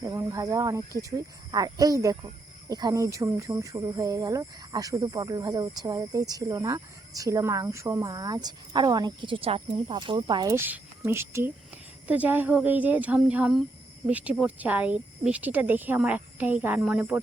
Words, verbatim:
বেগুন ভাজা অনেক কিছুই। আর এই দেখো এখানেই ঝুমঝুম শুরু হয়ে গেল। আর শুধু পটল ভাজা উচ্ছে ভাজাতেই ছিল না, ছিল মাংস, মাছ, আরও অনেক কিছু, চাটনি, পাঁপড়, পায়েস, মিষ্টি। তো যাই হোক, এই যে ঝমঝম বৃষ্টি পড়ছে, আর এই বৃষ্টিটা দেখে আমার একটাই গান মনে পড়ছে।